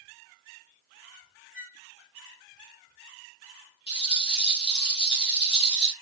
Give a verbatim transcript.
(no speech)